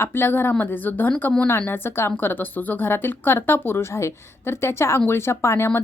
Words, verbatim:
आपल्या घरामध्ये जो धन कमवून आणण्याचं काम करत असतो, जो घरातील कर्ता पुरुष आहे, तर त्याच्या आंघोळीच्या पाण्यामध्ये